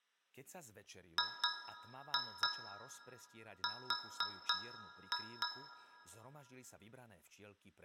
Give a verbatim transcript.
Keď sa zvečerilo a tmavá noc začala rozprestierať na lúku svoju čiernu prikrývku, zhromaždili sa vybrané včielky pre